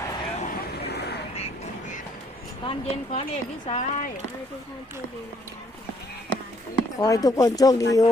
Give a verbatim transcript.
ตอนเย็นขอเลขพี่ชายให้ทุกท่านโชคดีนะคะขอให้ทุกคนโชคดี